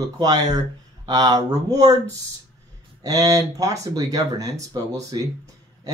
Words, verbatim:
acquire uh, rewards and possibly governance, but we'll see.